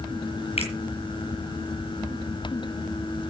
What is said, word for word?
(no speech)